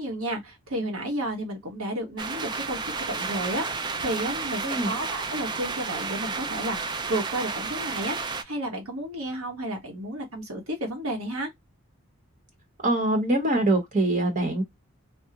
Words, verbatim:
nhiều nha. Thì hồi nãy giờ thì mình cũng đã được nắm được cái câu chuyện của bạn rồi á, thì á mình sẽ có cái lời khuyên cho bạn để mình có thể là vượt qua được cảm giác này á. Hay là bạn có muốn nghe hông? Hay là bạn muốn là tâm sự tiếp về vấn đề này ha? Ờ, nếu mà được thì, ờ, bạn